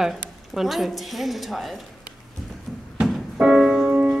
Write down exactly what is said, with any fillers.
Go. One, My two. My hands are tired.